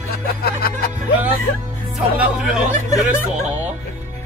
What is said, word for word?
差唔多咗，有啲傻。